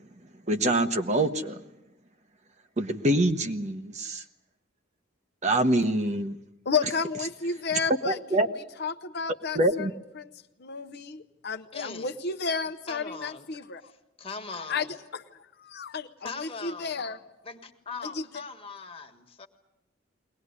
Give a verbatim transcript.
with John Travolta, with the Bee Gees. I mean, look, I'm with you there, but can we talk about that certain Prince movie? I'm, I'm with you there on Saturday Night Fever. Come on. I, I'm come with on. you there. Come, come on. So